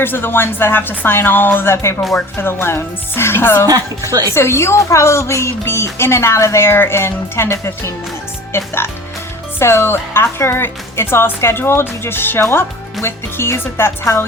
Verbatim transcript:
are the ones that have to sign all of the paperwork for the loans. So, exactly. So you will probably be in and out of there in ten to fifteen minutes, if that. So after it's all scheduled, you just show up with the keys if that's how